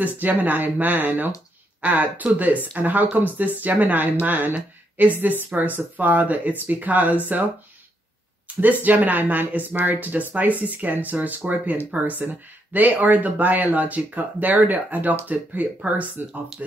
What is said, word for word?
this Gemini man uh, to this. And how comes this Gemini man is this person's father? It's because uh, this Gemini man is married to the Pisces, Cancer, Scorpion person. They are the biological, they're the adopted person of this.